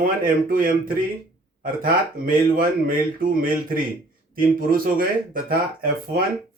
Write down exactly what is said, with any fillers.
one M to M three अर्थात mail one male to mail three तीन पुरुष हो गए तथा एफ वन